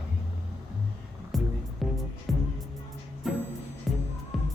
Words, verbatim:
(no speech)